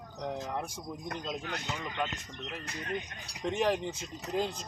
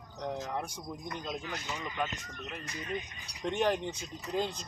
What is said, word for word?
அரசு இன்ஜினியரிங் காலேஜில் கிரவுண்டில் ப்ராக்டிஸ் பண்ணுறேன். இது வந்து பெரியார் யூனிவர்சிட்டி பெரியார் யூனிவர்சிட்டி